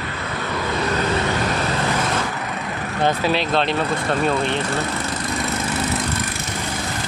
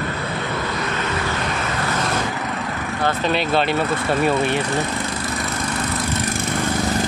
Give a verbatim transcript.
रास्ते में एक गाड़ी में कुछ कमी हो गई है इसमें।